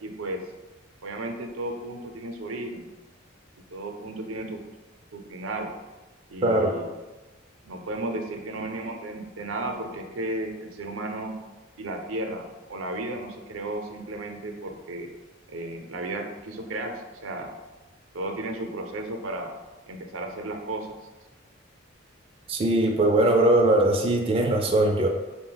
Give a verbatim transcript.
Y pues, obviamente todo punto tiene su origen, y todo punto tiene su, su final. Y claro. no podemos decir que no venimos de, de nada, porque es que el ser humano y la tierra o la vida no se creó simplemente porque eh, la vida quiso crearse. O sea, todo tiene su proceso para empezar a hacer las cosas. Sí, pues bueno, bro, la verdad sí tienes razón. Yo,